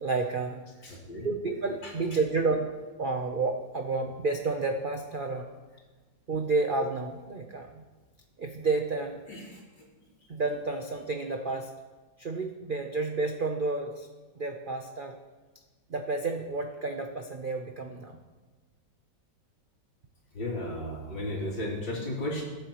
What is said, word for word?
Like, uh, Okay. do people be judged on uh, wha- about based on their past or uh, who they are now? Like, uh, if they uh, done th- something in the past, should we be judged based on those their past or the present? What kind of person they have become now? Yeah, I mean, it is an interesting question.